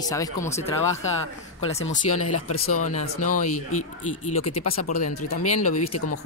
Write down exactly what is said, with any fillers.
Sabes cómo se trabaja con las emociones de las personas, ¿no? Y, y, y, y lo que te pasa por dentro. Y también lo viviste como jugador.